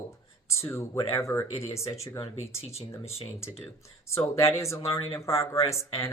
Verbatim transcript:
to whatever it is that you're going to be teaching the machine to do. So that is a learning in progress, and